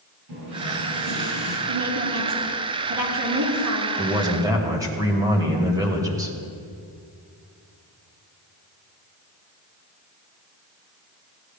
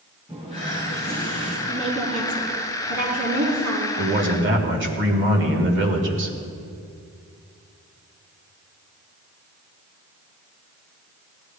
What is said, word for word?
Maybe I can't sleep, but I can make There fire. wasn't that much free money in the villages.